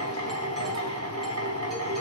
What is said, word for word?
(no speech)